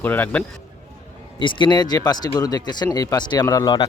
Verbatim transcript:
করে রাখবেন। স্ক্রিনে যে পাঁচটি গরু দেখতেছেন এই পাঁচটি আমরা লট